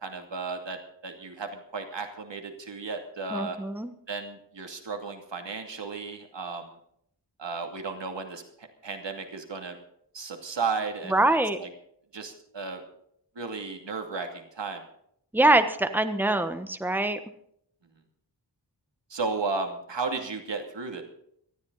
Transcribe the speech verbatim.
kind of, uh, that that you haven't quite acclimated to yet, uh, Mhm. then you're struggling financially, um, uh, we don't know when this pa pandemic is gonna subside, and it's, Right. like, just a really nerve-wracking time. Yeah, it's the unknowns, right? Mhm. So, um, how did you get through th